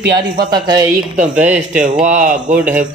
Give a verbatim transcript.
प्यारी बतख है, एकदम बेस्ट है, वाह गुड है।